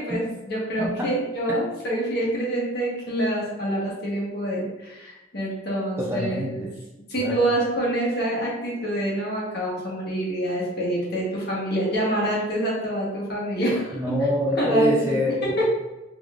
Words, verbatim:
Pues, yo creo que yo soy fiel creyente que las palabras tienen poder. Totalmente. Entonces, si tú Claro. vas con esa actitud de no, acá vamos a morir y a despedirte de tu familia, llamar antes a toda tu familia No, no para puede decir ser.